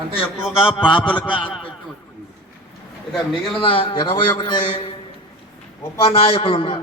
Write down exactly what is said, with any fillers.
అంటే ఎక్కువగా పాపలకు ఆధిపత్యం వచ్చింది. ఇక మిగిలిన ఇరవై ఒకటి ఉపనాయకులు ఉన్నారు.